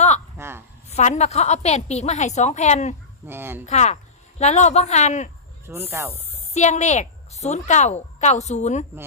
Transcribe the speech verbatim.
เนาะฝันว่าเขาเอาแป้นปีกมาให้สองแผ่นแม่นค่ะแล้วรอบว่างหันศูนย์เก้าเสียงเลขศูนย์เก้าเก้าศูนย์